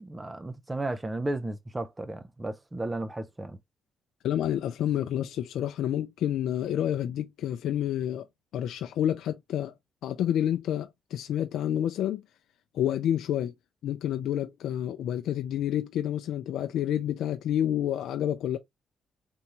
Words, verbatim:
ما, ما تتسمعش يعني بيزنس مش اكتر يعني، بس ده اللي انا بحسه يعني. كلام عن الافلام ما يخلصش بصراحه. انا ممكن آه، ايه رايك اديك فيلم ارشحه لك، حتى اعتقد ان انت سمعت عنه مثلا، هو قديم شويه. ممكن ادولك آه، وبعد كده تديني ريت كده، مثلا تبعت لي الريت بتاعك ليه وعجبك ولا لأ.